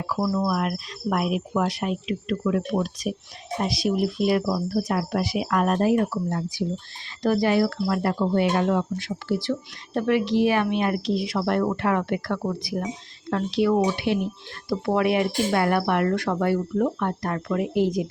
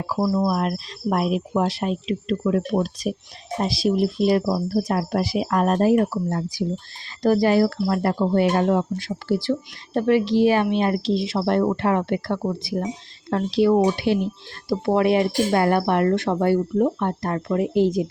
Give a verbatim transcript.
এখনও আর বাইরে কুয়াশা একটু একটু করে পড়ছে আর শিউলি ফুলের গন্ধ চারপাশে আলাদাই রকম লাগছিল। তো যাই হোক আমার দেখো হয়ে গেল এখন সব কিছু। তারপরে গিয়ে আমি আর কি সবাই ওঠার অপেক্ষা করছিলাম, কারণ কেউ ওঠেনি। তো পরে আর কি বেলা বাড়লো, সবাই উঠলো, আর তারপরে এই যে